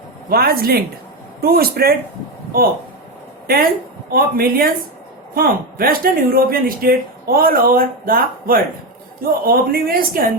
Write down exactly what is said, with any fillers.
was linked to spread of tens of millions from Western European states all over the world. तो औपनिवेश के